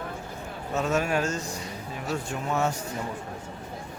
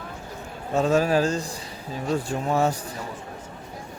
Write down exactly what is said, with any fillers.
برادر عزیز امروز جمعه است. نماز